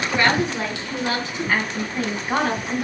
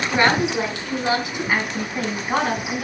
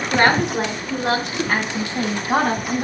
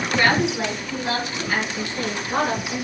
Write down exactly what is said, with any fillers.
Throughout his life, he loved to act and sing, got up and